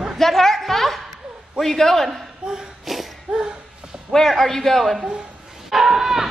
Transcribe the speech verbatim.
Does that hurt, huh? Where are you going? Where are you going?